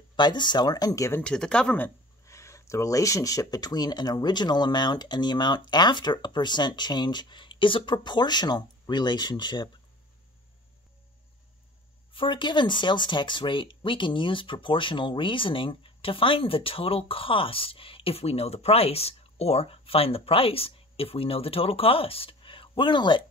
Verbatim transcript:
by the seller and given to the government. The relationship between an original amount and the amount after a percent change is a proportional relationship. For a given sales tax rate, we can use proportional reasoning to find the total cost if we know the price, or find the price if we know the total cost. We're going to let